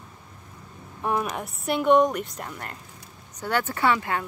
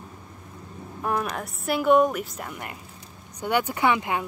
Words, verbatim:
on a single leaf stem there. So that's a compound